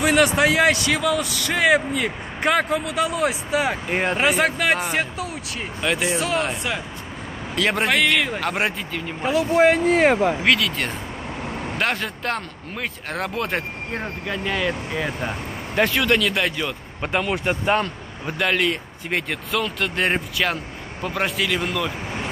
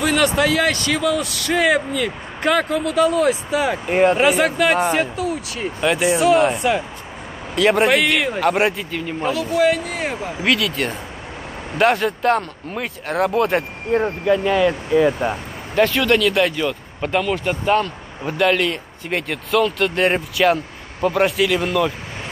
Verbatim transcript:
Вы настоящий волшебник! Как вам удалось так это разогнать все тучи? Это солнце и обратите, обратите внимание. Голубое небо. Видите? Даже там мысль работает и разгоняет это. До сюда не дойдет, потому что там вдали светит солнце для рыбчан. Попросили вновь.